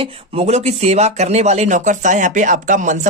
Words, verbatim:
मुगलों की सेवा करने वाले नौकरशाह यहाँ पे आपका मनसब